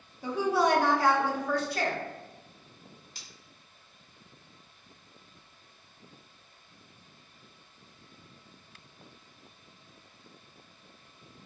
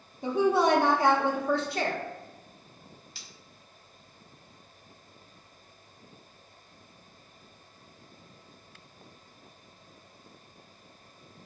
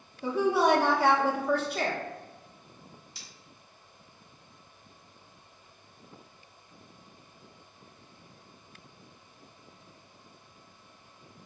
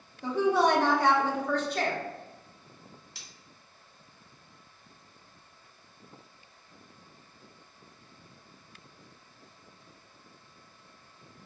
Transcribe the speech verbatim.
So who will I knock out with the first chair?